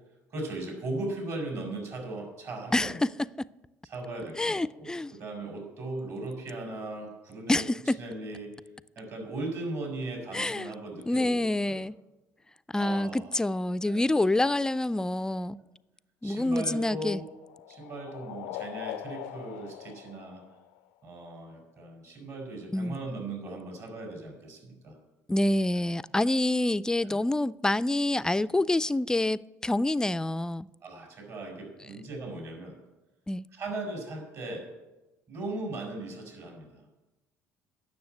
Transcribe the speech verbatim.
그렇죠. 이제 고급 휘발유 넣는 차도 차 한 번 사 봐야 될 것 같고 그다음에 옷도 로로 피아나, 브루네로 쿠치넬리 약간 올드머니의 감성을 한번 느껴보고 네. 아 어 그쵸. 이제 위로 네. 올라가려면 뭐 무궁무진하게 신발도 신발도 뭐 제냐의 트리플 스티치나 어 약간 신발도 이제 백 만 음. 원 넘는 거 한번 사 봐야 되지 않겠습니까? 네. 네. 아니 이게 네. 너무 많이 알고 계신 게 병이네요. 아 제가 이게 문제가 뭐냐면 네. 하나를 살 때 너무 많은 리서치를 합니다.